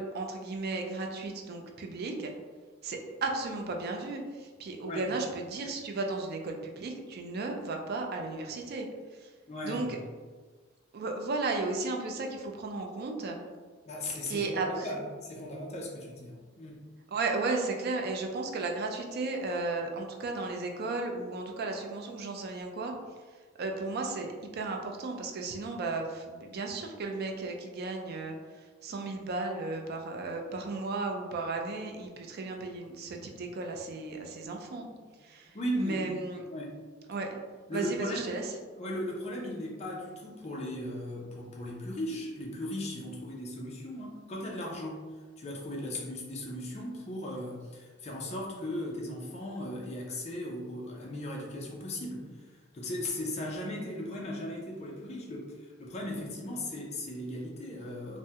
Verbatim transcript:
entre guillemets «gratuite», donc publique, c'est absolument pas bien vu. Puis au Ouais. Ghana, je peux te dire, si tu vas dans une école publique, tu ne vas pas à l'université. Ouais. Donc vo- voilà, il y a aussi un peu ça qu'il faut prendre en compte. Bah, c'est c'est Et après, fondamental. C'est fondamental ce que tu dis, hein. Mm. ouais, ouais, c'est clair. Et je pense que la gratuité, euh, en tout cas dans les écoles, ou en tout cas la subvention, ou j'en sais rien quoi, euh, pour moi c'est hyper important parce que sinon, bah, f- bien sûr que le mec euh, qui gagne euh, cent mille balles euh, par, euh, par mois ou par année, il peut très bien payer ce type d'école à ses, à ses enfants. Oui, Mais mais ouais. hum, ouais, Le, le vas-y, vas-y, je te problème, laisse. ouais, le, le problème, il n'est pas du tout pour les, euh, pour, pour les plus riches. Les plus riches, ils vont trouver des solutions, hein. Quand tu as de l'argent, tu vas trouver de la solu- des solutions pour euh, faire en sorte que tes enfants euh, aient accès au- au- à la meilleure éducation possible. Donc c'est, c'est- ça a jamais été, le problème n'a jamais été pour les plus riches. Le, le problème, effectivement, c'est, c'est l'égalité. Euh,